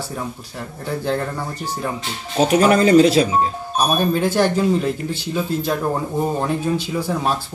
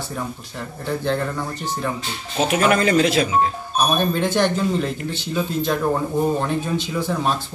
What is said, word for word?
Serampore sir, এটা জায়গাটার নাম হচ্ছে শ্রীরামপুর। কতজন মিলে মেরেছে আপনাকে? আমাকে মেরেছে একজন মিলেই, কিন্তু ছিল তিন চারজন, ও অনেকজন ছিল স্যার। মাস্ক